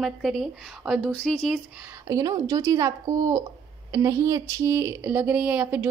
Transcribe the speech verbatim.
मत करिए। और दूसरी चीज़ यू नो जो चीज़ आपको नहीं अच्छी लग रही है या फिर जो